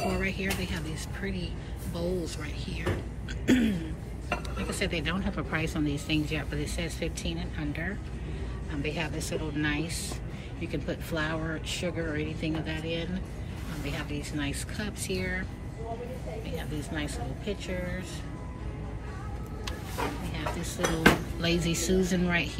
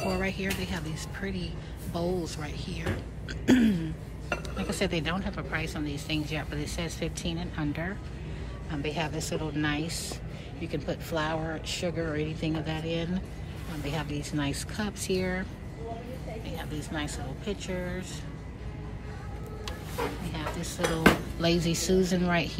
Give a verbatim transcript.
Or right here, they have these pretty bowls right here. Like I said, they don't have a price on these things yet, but it says fifteen and under. Um, they have this little nice, you can put flour, sugar, or anything of that in. Um, they have these nice cups here. They have these nice little pictures. We have this little Lazy Susan right